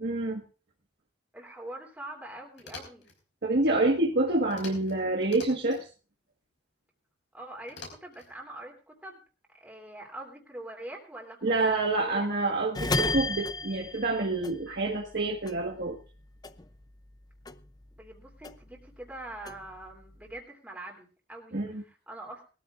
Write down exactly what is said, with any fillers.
امم الحوار صعب قوي قوي. طب انتي قريتي كتب عن الريليشن شيبس؟ اه قريت كتب، بس انا قريت كتب آه، قصدك روايات ولا لا كتب لا لا علمية؟ انا قصدي كتب بت... يعني بتدعم الحياة النفسية في العلاقات. بجد- بصي انت جيتي كده بجد في ملعبي قوي. امم انا